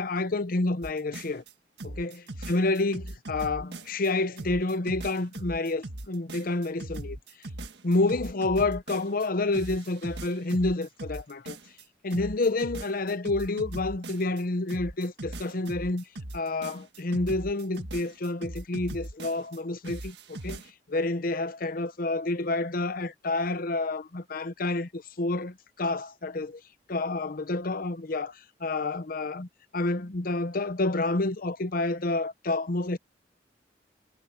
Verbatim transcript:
I can't think of marrying a Shia. Okay. Similarly, uh, Shiites, they don't, they can't marry us, they can't marry Sunnis. Moving forward, talking about other religions, for example, Hinduism for that matter. In Hinduism, as I told you, once we had this discussion wherein uh, Hinduism is based on basically this law of Manusmriti, okay, wherein they have kind of uh, they divide the entire uh, mankind into four castes. That is, um, the um, yeah, uh, uh, I mean the, the the Brahmins occupy the topmost